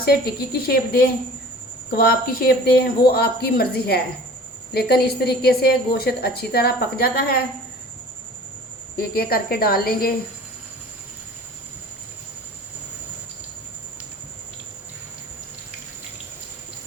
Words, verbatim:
से टिक्की की शेप दें, कबाब की शेप दें, वो आपकी मर्ज़ी है, लेकिन इस तरीके से गोश्त अच्छी तरह पक जाता है। एक एक करके डाल लेंगे।